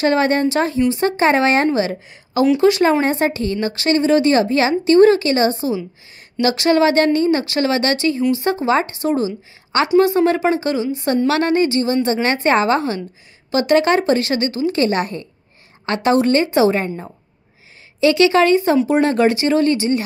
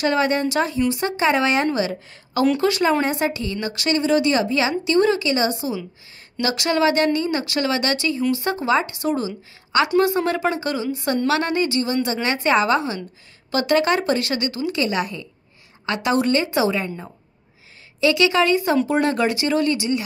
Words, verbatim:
नक्षलवाद्यांच्या हिंसक कारवायांवर अंकुश लावण्यासाठी नक्षलविरोधी अभियान तीव्र केलं असून नक्षलवाद्यांनी नक्षलवादाची हिंसक वाट सोडून आत्मसमर्पण करून सन्मानाने जीवन जगण्याचे आवाहन पत्रकार परिषदेतून केलं आहे। आता उरले चौऱ्याण्णव। एकेकाळी संपूर्ण गडचिरोली जिल्ह्यात